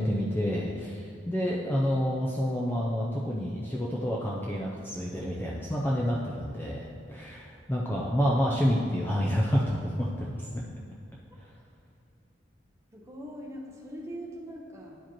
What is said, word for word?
てみて、であのそのまま特に仕事とは関係なく続いてるみたいな、そんな感じになってるんで、なんかまあまあ趣味っていう範囲だなと思ってますね。すごい、なんかそれで言うとなんか